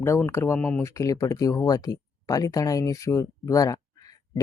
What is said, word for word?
up down કરવામાં મુશ્કેલી પડતી હોવાથી પાલિતાણા એનએસયુ દ્વારા